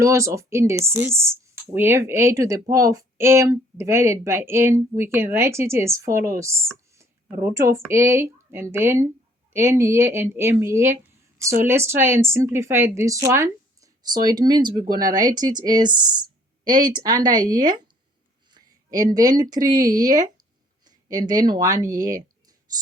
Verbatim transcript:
laws of indices, we have a to the power of m divided by n. We can write it as follows. Root of a and then n here and m here. So let's try and simplify this one. So it means we're going to write it as eight under here and then three here and then one here.